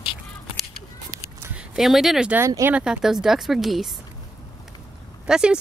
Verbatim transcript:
Family dinner's done. Anna thought those ducks were geese. That seems